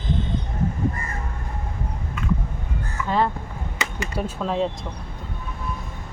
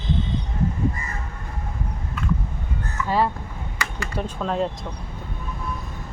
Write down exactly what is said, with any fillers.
হ্যাঁ কীর্তন শোনা যাচ্ছে ওখান থেকে।